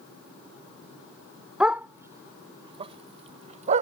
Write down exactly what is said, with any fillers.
(no speech)